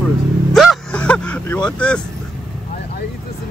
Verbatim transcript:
You want this? I, I eat this in